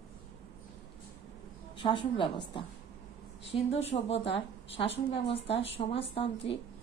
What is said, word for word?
শাসন ব্যবস্থা। সিন্ধু সভ্যতার শাসন ব্যবস্থা সমাজতান্ত্রিক